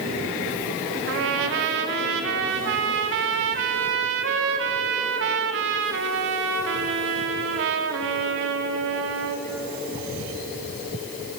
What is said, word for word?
(no speech)